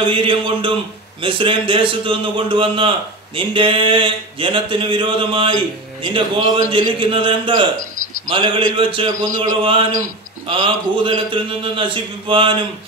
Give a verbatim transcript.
വീര്യം കൊണ്ടും മിസ്രൈം ദേശത്തു നിന്ന് കൊണ്ടുവന്ന നിന്റെ ജനത്തിന് വിരോധമായി നിന്റെ കോപം ജ്വലിക്കുന്നത് എന്ത്? മലകളിൽ വെച്ച് കൊന്നുകളവാനും ആ ഭൂതലത്തിൽ നിന്ന് നശിപ്പിപ്പാനും